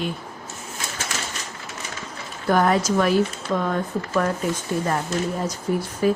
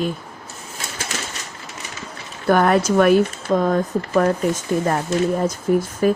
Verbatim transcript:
तो आज वही सुपर टेस्टी दाबेली आज फिर से